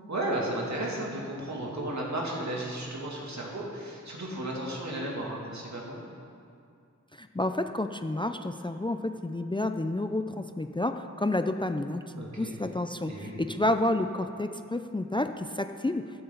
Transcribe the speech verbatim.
Ouais, bah, ça m'intéresse hein, de comprendre comment la marche elle agit justement sur le cerveau, surtout pour l'attention et la mémoire, hein, principalement. Bah, en fait, quand tu marches, ton cerveau, en fait, il libère des neurotransmetteurs comme la dopamine, hein, qui Ok. booste l'attention. Et tu vas avoir le cortex préfrontal qui s'active